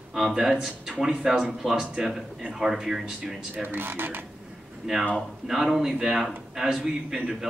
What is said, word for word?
Um, that's twenty thousand plus deaf and hard of hearing students every year. Now, not only that, as we've been developing